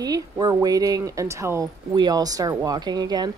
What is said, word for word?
We're waiting until we all start walking again.